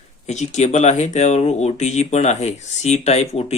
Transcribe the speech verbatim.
ह्याची केबल आहे, त्याबरोबर ओटीजी पण आहे, सी टाईप ओटीजी